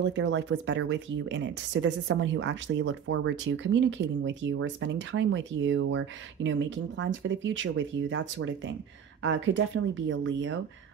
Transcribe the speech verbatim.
like their life was better with you in it. So this is someone who actually looked forward to communicating with you or spending time with you or, you know, making plans for the future with you, that sort of thing. Uh, could definitely be a Leo.